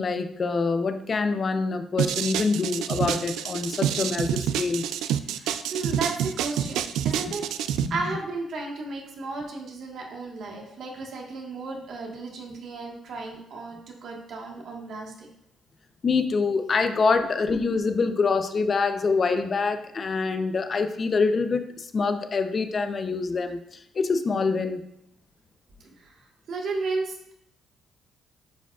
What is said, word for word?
Like, uh, what can one uh, person even do about it on such a massive scale? Hmm, that's the question, isn't it? I have been trying to make small changes in my own life, like recycling more uh, diligently and trying uh, to cut down on plastic. Me too. I got reusable grocery bags a while back, and I feel a little bit smug every time I use them. It's a small win. Little wins